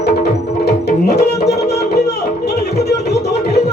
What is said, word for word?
(no speech)